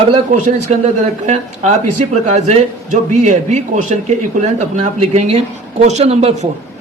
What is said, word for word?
अगला क्वेश्चन इसके अंदर दे रखा है, आप इसी प्रकार से जो बी है, बी क्वेश्चन के इक्विवेलेंट अपने आप लिखेंगे। Question number four,